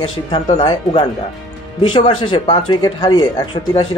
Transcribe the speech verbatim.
সিদ্ধান্ত নেয় উগান্ডা। বিশ ওভার শেষে পাঁচ উইকেট হারিয়ে একশো তিরাশি